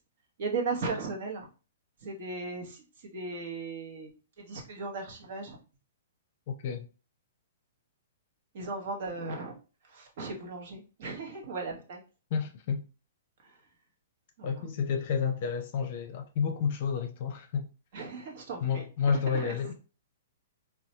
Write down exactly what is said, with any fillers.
Il y a des N A S personnels, c'est des, c'est des, des disques durs d'archivage. Ok. Ils en vendent euh, chez Boulanger ou à la Fnac. Bon, écoute, c'était très intéressant. J'ai appris beaucoup de choses avec toi. Je t'en Moi, prie. moi, je dois y aller.